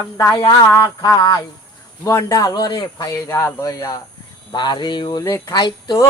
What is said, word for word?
দায়া খাই মন্ডা লরে ফাইরা লয়া বাড়ি উলে খাইতো